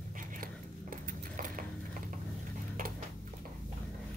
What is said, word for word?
(no speech)